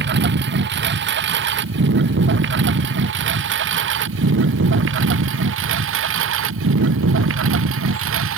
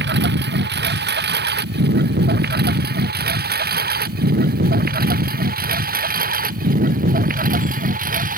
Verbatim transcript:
(no speech)